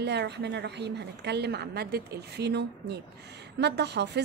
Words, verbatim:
بسم الله الرحمن الرحيم. هنتكلم عن مادة الفينونيب، مادة حافظة